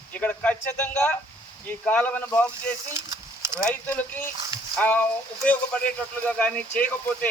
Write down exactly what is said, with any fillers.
ఇక్కడ ఖచ్చితంగా ఈ కాలువను బాగు చేసి రైతులకి ఉపయోగపడేటట్లుగా కానీ చేయకపోతే